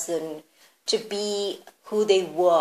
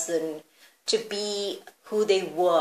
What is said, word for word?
person to be who they were